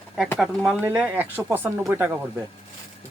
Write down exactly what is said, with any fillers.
এক কার্টুন মাল নিলে একশো পঁচানব্বই টাকা পড়বে।